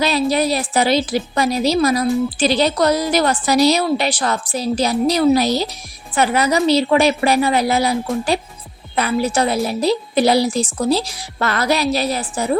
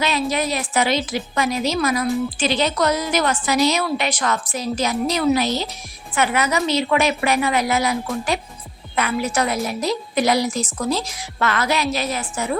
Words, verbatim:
Enjoy చేస్తారు ఈ trip అనేది. మనం తిరిగే కొలది వస్తూనే ఉంటాయి షాప్స్ ఏంటి అన్నీ ఉన్నాయి. సరదాగా మీరు కూడా ఎప్పుడైనా వెళ్ళాలనుకుంటే ఫ్యామిలీతో వెళ్ళండి, పిల్లల్ని తీసుకుని బాగా ఎంజాయ్ చేస్తారు.